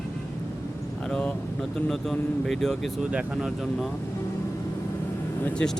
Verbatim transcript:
আরও নতুন নতুন ভিডিও কিছু দেখানোর জন্য আমি চেষ্টা